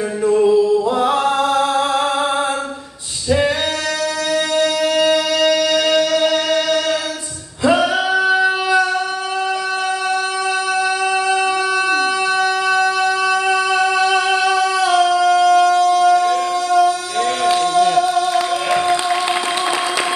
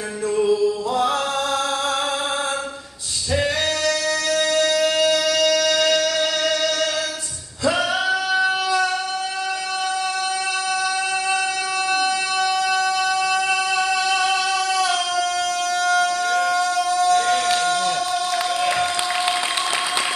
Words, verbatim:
No one stands